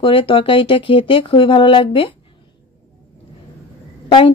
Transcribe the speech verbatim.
করে তরকারিটা খেতে খুবই ভালো লাগবে। পানি